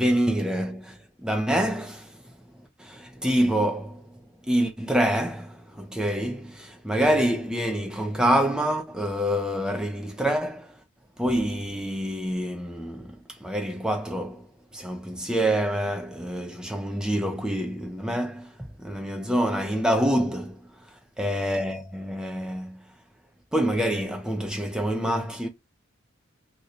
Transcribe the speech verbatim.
venire da me tipo il tre, ok? Magari vieni con calma, eh, arrivi il tre, poi mm, magari il quattro stiamo più insieme, eh, ci facciamo un giro qui da me, nella mia zona, in the hood. E, e poi magari appunto ci mettiamo in macchina